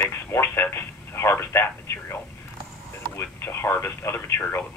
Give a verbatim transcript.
makes more sense to harvest that material than it would to harvest other material that